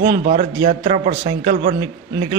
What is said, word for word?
पूर्ण भारत यात्रा पर साइकिल पर निकले